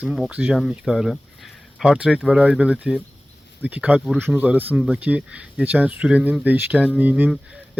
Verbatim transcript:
oksijen miktarı, heart rate variability, iki kalp vuruşunuz arasındaki geçen sürenin değişkenliğinin